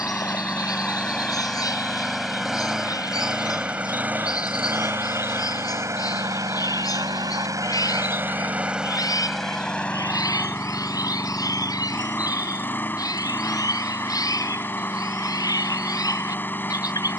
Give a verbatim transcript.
(no speech)